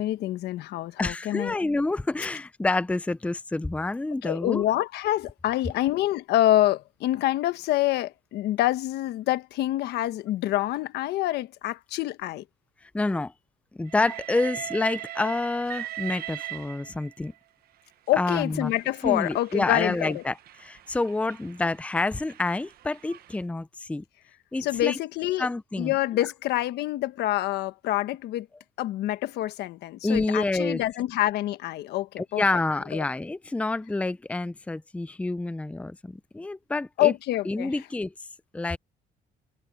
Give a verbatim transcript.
Many things in house. How can I? I know that is a twisted one, Okay, though. what has I? I mean, uh, in kind of say, does that thing has drawn eye or it's actual eye? No, no, that is like a metaphor, something. Okay, it's Um, a metaphor. Nothing. Okay, Yeah, got I it, got like it. that. So what that has an eye, but it cannot see. So It's like basically, something. you're describing the pro- uh, product with a metaphor sentence. So it actually Yes. doesn't have any eye. Okay, perfect. Yeah, yeah. It's not like an such a human eye or something, yeah, but it Okay, okay. indicates like